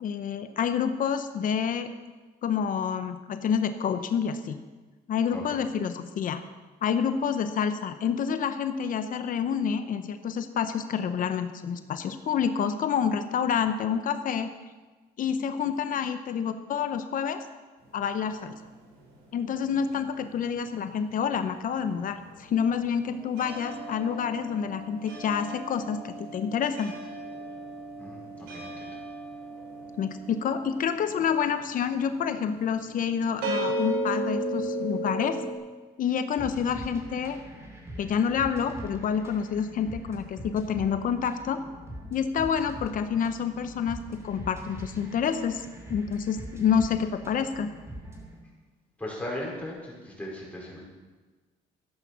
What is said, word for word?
Eh, hay grupos de como cuestiones de coaching y así. Hay grupos de Okey. filosofía, hay grupos de salsa. Entonces, la gente ya se reúne en ciertos espacios que regularmente son espacios públicos, como un restaurante, un café, y se juntan ahí, te digo, todos los jueves a bailar salsa. Entonces, no es tanto que tú le digas a la gente: "Hola, me acabo de mudar", sino más bien que tú vayas a lugares donde la gente ya hace cosas que a ti te interesan. Mm, okey, entiendo. ¿Me explico? Y creo que es una buena opción. Yo, por ejemplo, sí he ido a un par de estos lugares y he conocido a gente que ya no le hablo, pero igual he conocido gente con la que sigo teniendo contacto. Y está bueno porque al final son personas que comparten tus intereses. Entonces, no sé qué te parezca. Pues está bien, está bien, si si te si te sirve.